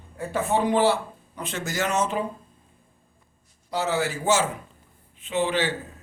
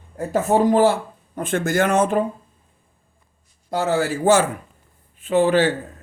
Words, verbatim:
Esta fórmula nos serviría a nosotros para averiguar sobre